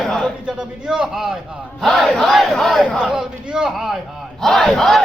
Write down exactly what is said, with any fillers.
video high high high high high video high high high high